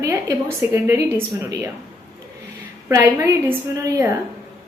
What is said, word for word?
এবং secondary dysmenorrhoea. Primary dysmenorrhoea